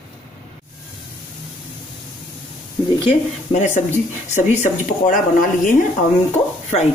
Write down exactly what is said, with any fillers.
देखिए मैंने सब्जी सभी सब्जी पकौड़ा बना लिए हैं और इनको फ्राई